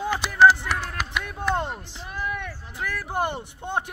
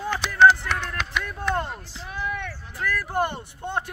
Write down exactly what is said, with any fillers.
fourteen runs needed in three balls. Three balls. fourteen